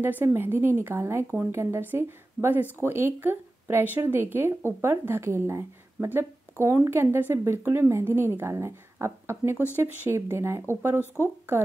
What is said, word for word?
अंदर से मेहंदी नहीं निकालना है कोन के अंदर से, बस इसको एक प्रेशर देके ऊपर धकेलना है, मतलब कोन के अंदर से बिल्कुल भी मेहंदी नहीं निकालना है। अब अपने को सिर्फ शेप देना है, ऊपर उसको कर्व